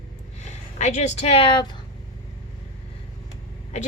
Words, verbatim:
I just have